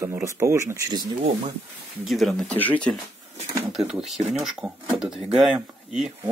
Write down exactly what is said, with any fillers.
оно расположено. Через него мы гидронатяжитель, вот эту вот хернюшку пододвигаем, и